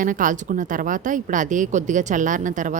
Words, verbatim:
కాల్చుకున్న తర్వాత ఇప్పుడు అదే కొద్దిగా చల్లారిన తర్వాత